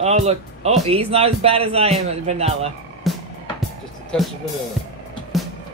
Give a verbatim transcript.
Oh, look. Oh, he's not as bad as I am at vanilla. Just a touch of vanilla.